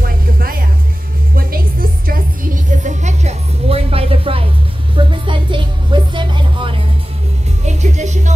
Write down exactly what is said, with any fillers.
white kebaya. What makes this dress unique is the headdress worn by the bride, representing wisdom and honor. In traditional